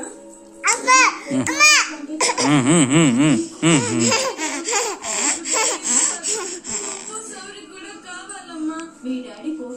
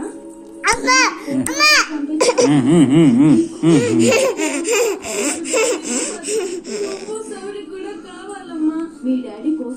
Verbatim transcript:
అమ్మ